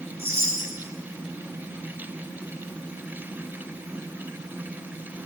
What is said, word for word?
(no speech)